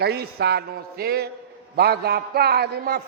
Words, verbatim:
कई सालों से बाज़ाब्ता आलिमा